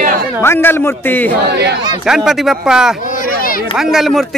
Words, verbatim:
मंगल मूर्ति Ganpati Bappa मंगल मूर्ति।